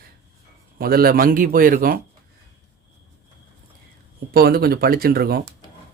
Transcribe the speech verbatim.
முதல்ல மங்கி போயிருக்கும், இப்போ வந்து கொஞ்சம் பளிச்சுன்னு இருக்கும்.